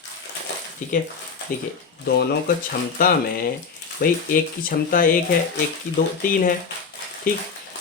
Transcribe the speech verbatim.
ठीक है। देखिए दोनों का क्षमता में भाई एक की क्षमता एक है, एक की दो तीन है, ठीक।